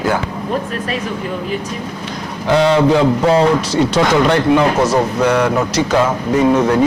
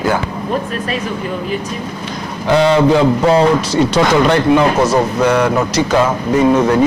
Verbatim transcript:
Yeah. What's the size of your, your team? Uh, we're about in total right now because of uh, Nautica being the new